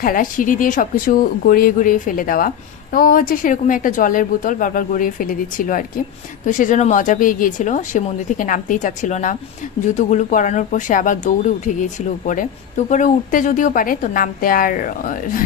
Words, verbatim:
খেলা, সিঁড়ি দিয়ে সব কিছু গড়িয়ে গড়িয়ে ফেলে দেওয়া। তো হচ্ছে সেরকমই একটা জলের বোতল বারবার গড়িয়ে ফেলে দিচ্ছিল আর কি। তো সেজন্য মজা পেয়ে গিয়েছিল, সে মন্দির থেকে নামতেই চাচ্ছিল না। জুতোগুলো পরানোর পর সে আবার দৌড়ে উঠে গিয়েছিল উপরে। তো উপরে উঠতে যদিও পারে, তো নামতে আর